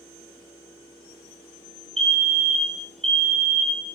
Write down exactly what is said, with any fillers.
(no speech)